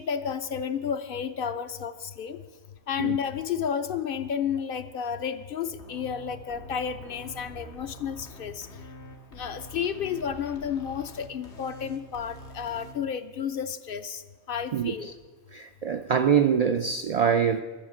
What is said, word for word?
like a seven to eight hours of sleep, and uh, which is also maintain like uh, reduce uh, like uh, tiredness and emotional stress. Uh, sleep is one of the most important part uh, to reduce the stress, I feel. Yes. Uh, I mean, it's, I